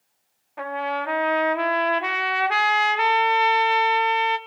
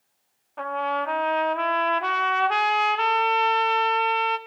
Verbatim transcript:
(no speech)